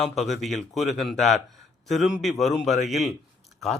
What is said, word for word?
பகுதியில் கூறுகின்றார். திரும்பி வரும் வரையில்